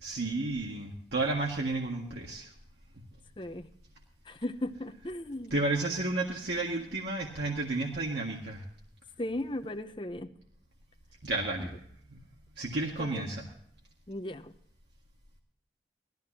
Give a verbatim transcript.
Sí, toda la magia viene con un precio. Sí. ¿Te parece hacer una tercera y última? Está entretenida esta dinámica. Sí, me parece bien. Ya, dale. Si quieres, comienza. Ya.